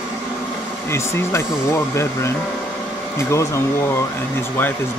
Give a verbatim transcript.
He sees like a war veteran. He goes on war and his wife is